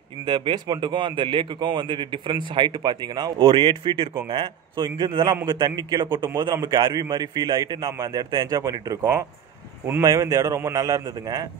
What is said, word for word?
இந்த பேஸ்மெண்ட்டுக்கும் அந்த லேக்குக்கும் வந்து டிஃப்ரென்ஸ் ஹைட்டு பார்த்தீங்கன்னா ஒரு எயிட் ஃபீட் இருக்குங்க. ஸோ இங்கேருந்துலாம் நமக்கு தண்ணி கீழே கொட்டும் போது நமக்கு அருவி மாதிரி ஃபீல் ஆகிட்டு நம்ம அந்த இடத்த என்ஜாய் பண்ணிகிட்டு இருக்கோம். உண்மையாகவே இந்த இடம் ரொம்ப நல்லா இருந்ததுங்க.